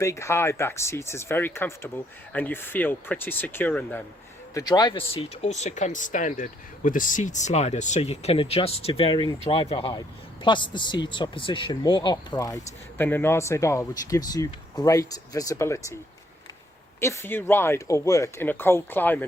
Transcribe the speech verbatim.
big high back seat is very comfortable and you feel pretty secure in them. The driver's seat also comes standard with a seat slider, so you can adjust to varying driver height. Plus the seats are positioned more upright than an R Z R, which gives you great visibility. If you ride or work in a cold climate